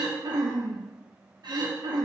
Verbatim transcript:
(no speech)